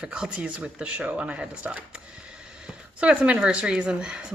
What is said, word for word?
difficulties with the show and I had to stop. So I got some anniversaries and some